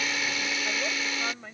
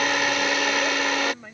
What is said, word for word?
I worked on my